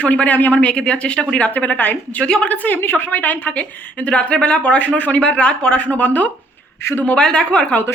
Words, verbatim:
শনিবারে আমি আমার মেয়েকে দেওয়ার চেষ্টা করি রাত্রেবেলা টাইম, যদিও আমার কাছে এমনি সবসময় টাইম থাকে, কিন্তু রাত্রেবেলা পড়াশুনো, শনিবার রাত পড়াশুনো বন্ধ, শুধু মোবাইল দেখো আর খাও। তো